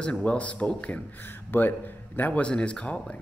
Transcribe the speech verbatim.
wasn't well spoken, but that wasn't his calling.